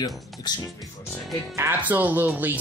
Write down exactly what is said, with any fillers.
Excuse me for a second. Absolutely